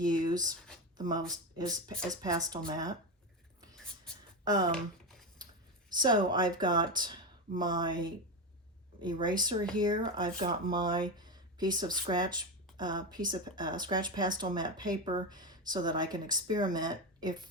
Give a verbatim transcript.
use the most is, is passed on that. Um, so I've got my eraser here. I've got my piece of scratch, uh, piece of uh, scratch pastel matte paper so that I can experiment if